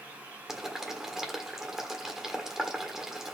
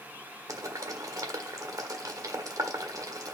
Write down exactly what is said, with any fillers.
(no speech)